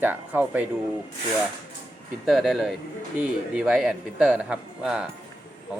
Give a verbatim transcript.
จะเข้าไปดูตัวพิมพ์เตอร์ได้เลยที่ Device and Printer นะครับว่าของ